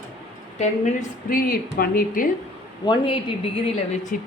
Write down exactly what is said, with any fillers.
ten minutes pre heat பண்ணிவிட்டு one eighty டிகிரியில் வச்சுட்டு